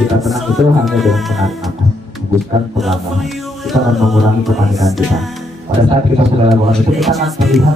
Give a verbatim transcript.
Kita tenang itu hanya dengan menarik nafas, hembuskan perlahan. Kita akan mengurangi kepanikan kita. Pada saat kita sudah lakukan itu, kita akan melihat